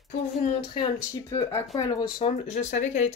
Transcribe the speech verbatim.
pour vous montrer un petit peu à quoi elle ressemble. Je savais qu'elle était